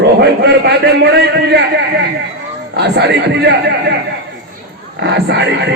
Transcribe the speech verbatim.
रोहन पर बादे मड़ई पूजा आषाढ़ी पूजा आषाढ़ी